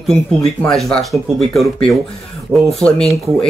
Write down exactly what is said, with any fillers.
de um público mais vasto, um público europeu. O flamenco